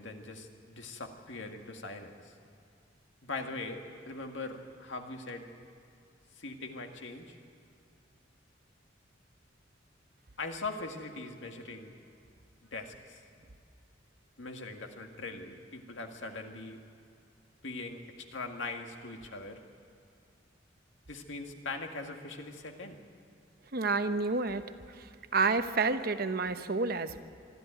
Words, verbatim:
then just disappear into silence. By the way, remember how we said seating might change? I saw facilities measuring desks. Measuring, that's not a drill. People have suddenly being extra nice to each other. This means panic has officially set in. I knew it. I felt it in my soul as well.